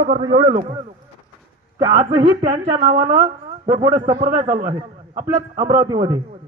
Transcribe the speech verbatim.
करतात एवढे लोक की आजही त्यांच्या नावानं मोठमोठे संप्रदाय चालू आहेत आपल्याच अमरावतीमध्ये।